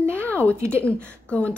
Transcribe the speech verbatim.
now if you didn't go into